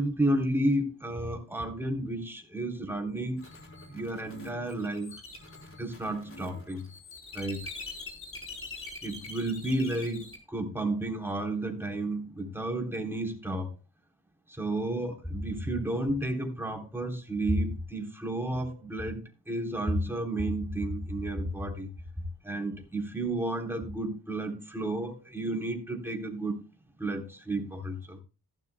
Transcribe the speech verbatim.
purely uh, organ which is running your entire life is not stopping, right? It will be like go pumping all the time without any stop. So if you don't take a proper sleep, the flow of blood is also a main thing in your body. And if you want a good blood flow, you need to take a good blood sleep also.